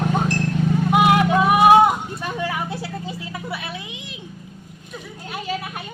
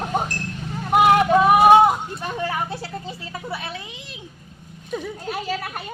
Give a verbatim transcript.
Aduh, di baheula oge saya teh geus kita kudu eling. Ai ayeuna hayang